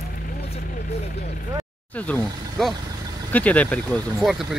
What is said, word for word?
Nu se pune pe ele de azi. Acest drumul? Da. Cât e de periculos drumul? Foarte periculos.